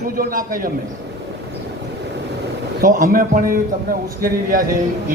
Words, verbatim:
જો ના કહી અમે તો અમે પણ તમને ઉશ્કેરી રહ્યા છે.